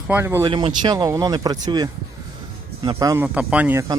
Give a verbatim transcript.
Хвалювали лімончелло, воно не працює. Напевно, та пані, яка